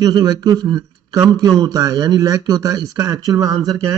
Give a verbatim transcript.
कि उसे वैक्यूम कम क्यों होता है यानी लैग क्यों होता है। इसका एक्चुअल में आंसर क्या है,